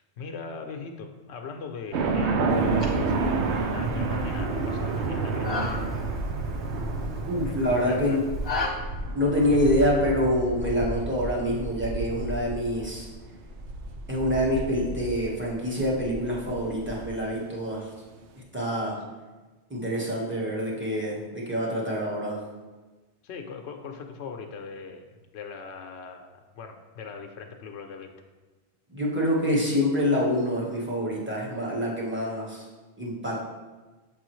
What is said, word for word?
Mira, viejito, hablando de, de películas, ¿alguna que mañana te salga en la cartelera? Uf, la verdad que no tenía idea, pero me la anoto ahora mismo, ya que es una de mis, es una de mis pel- de franquicias de películas favoritas, me la vi toda. Está interesante ver de qué, de qué va a tratar ahora. Sí, ¿cu- cu- ¿cuál, fue tu favorita de, de la, bueno, de las diferentes películas que viste? Yo creo que siempre la uno es mi favorita, es ma- la que más impacta.